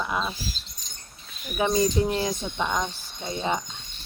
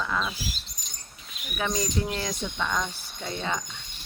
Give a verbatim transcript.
taas. Gagamitin niya yan sa taas. Kaya